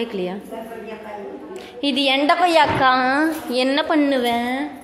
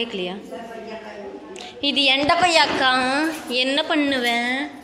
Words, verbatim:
கேட்கலையா? இது எண்டை கொய்யாக்கா. என்ன பண்ணுவேன்?